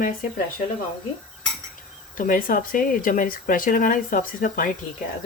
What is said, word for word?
मैं इसे प्रेशर लगाऊंगी, तो मेरे हिसाब से जब मैंने इसको प्रेशर लगाना इस हिसाब से इसमें पानी ठीक है।